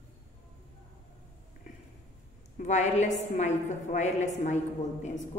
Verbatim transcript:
Wireless mic, wireless mic बोलते हैं इसको।